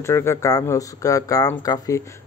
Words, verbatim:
का काम है, उसका काम काफ़ी